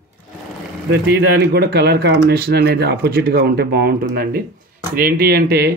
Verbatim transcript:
ప్రతిదానికి కూడా colour combination అనేది ఆపోజిట్గా ఉంటే బాగుంటుందండి. ఇదేంటి అంటే